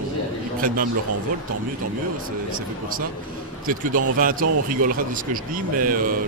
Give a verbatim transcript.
Ils prennent même leur envol, tant mieux, tant mieux, c'est, c'est fait pour ça. Peut-être que dans vingt ans, on rigolera de ce que je dis, mais euh,